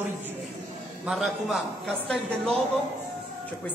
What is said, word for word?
Ma raccomando, Castel dell'Ovo, c'è questa